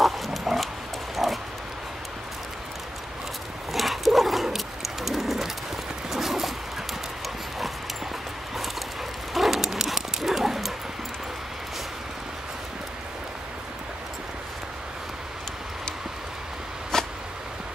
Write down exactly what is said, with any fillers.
(no speech)